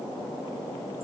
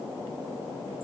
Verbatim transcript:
(no speech)